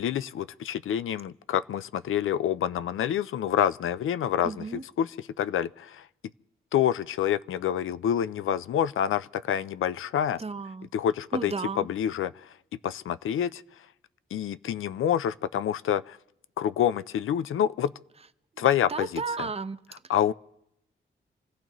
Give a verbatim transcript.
делились вот впечатлениями, как мы смотрели оба на Мона Лизу, ну, в разное время, в разных Мгм. экскурсиях и так далее. И тоже человек мне говорил, было невозможно, она же такая небольшая, и Да. ты хочешь Ну подойти да. поближе и посмотреть, и ты не можешь, потому что кругом эти люди. Ну, вот твоя позиция. Да-да. А у